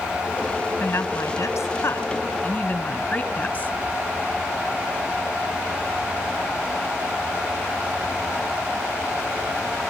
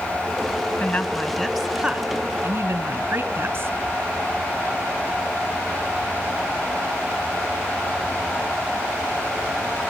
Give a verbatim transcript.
The mouth line depth high, and even line great depths.